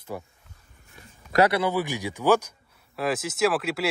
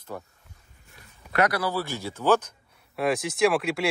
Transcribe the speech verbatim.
Как оно выглядит? Вот э, система крепления.